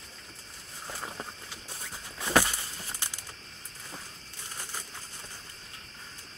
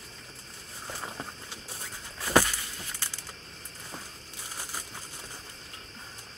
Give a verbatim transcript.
(no speech)